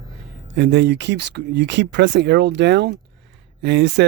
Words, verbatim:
and then you keep you keep pressing arrow down, and it says